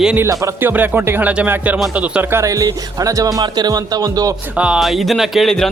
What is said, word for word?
ಏನಿಲ್ಲ, ಪ್ರತಿಯೊಬ್ಬರ ಅಕೌಂಟಿಗೆ ಹಣ ಜಮೆ ಆಗ್ತಿರುವಂಥದ್ದು. ಸರ್ಕಾರ ಇಲ್ಲಿ ಹಣ ಜಮೆ ಮಾಡ್ತಿರುವಂಥ ಒಂದು ಇದನ್ನು ಕೇಳಿದ್ರೆ